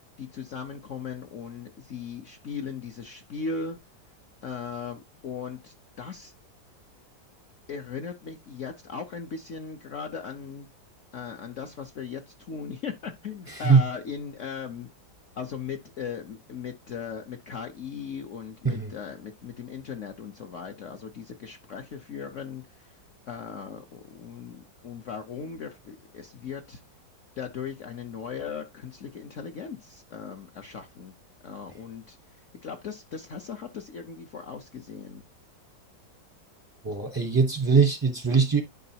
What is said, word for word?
die zusammenkommen und sie spielen dieses Spiel. Äh, und das erinnert mich jetzt auch ein bisschen gerade an, äh, an das, was wir jetzt tun äh, in, ähm, also mit, äh, mit, äh, mit K I und mhm. mit, äh, mit, mit dem Internet und so weiter. Also diese Gespräche führen äh, und, und warum wir, es wird dadurch eine neue künstliche Intelligenz ähm, erschaffen. Äh, und ich glaube, das, das Hesse hat das irgendwie vorausgesehen. Oh, ey, jetzt will ich, jetzt will ich die